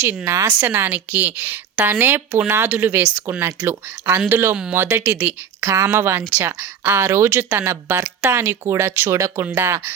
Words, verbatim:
సృష్టి నాశనానికి తనే పునాదులు వేసుకున్నట్లు. అందులో మొదటిది కామవాంఛ. ఆ రోజు తన భర్త అని కూడా చూడకుండా